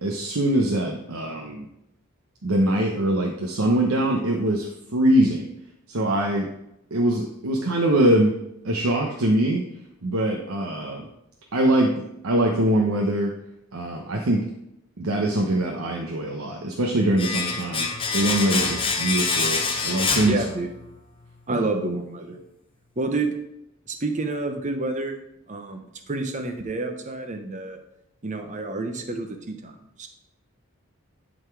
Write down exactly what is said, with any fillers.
as soon as that um, the night or like the sun went down, it was freezing. So I it was it was kind of a, a shock to me, but uh, I like I like the warm weather. Uh, I think that is something that I enjoy a lot, especially during the summertime. The warm weather is beautiful. Yeah, dude. I love the warm weather. Well, dude, speaking of good weather, um, it's a pretty sunny day outside, and uh, you know, I already scheduled the tea time.